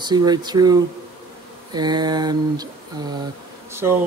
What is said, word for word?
see right through, and uh, so